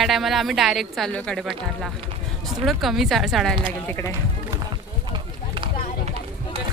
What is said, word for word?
त्या टायमाला आम्ही डायरेक्ट चाललो आहे कडेपठारला. थोडं कमी चा चढायला लागेल तिकडे.